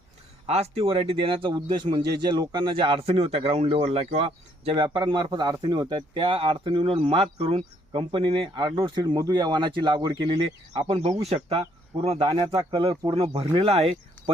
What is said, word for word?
आज ती व्हरायटी देण्याचा उद्देश म्हणजे जे लोकांना ज्या अडचणी होत्या ग्राउंड लेवलला किंवा ज्या व्यापाऱ्यांमार्फत अडचणी होत्या त्या अडचणींवर मात करून कंपनीने आर्डोर सीड मधू या वाणाची लागवड केलेली आहे। आपण बघू शकता पूर्ण दाण्याचा कलर पूर्ण भरलेला आहे।